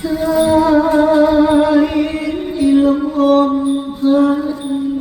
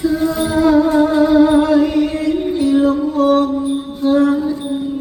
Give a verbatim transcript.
Hãy